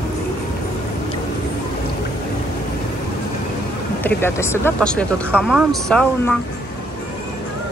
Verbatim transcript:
Вот, ребята, сюда пошли, тут хамам, сауна.